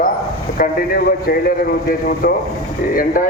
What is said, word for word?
కంటిన్యూగా చేయలేరనే ఉద్దేశంతో ఎంటైర్